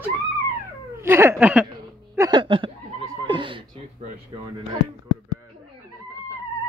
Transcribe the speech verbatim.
I just want to get your toothbrush going tonight and go to bed.